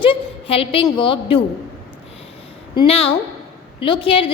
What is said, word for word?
helping verb do. Now look here.